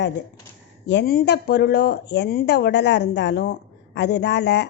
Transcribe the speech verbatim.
அது எந்த பொருளோ எந்த உடலாக இருந்தாலும் அதனால்